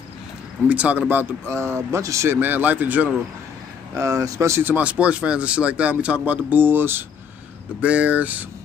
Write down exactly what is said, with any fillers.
I'm gonna be talking about a uh, bunch of shit, man. Life in general, uh, especially to my sports fans and shit like that. I'm gonna be talking about the Bulls, the Bears.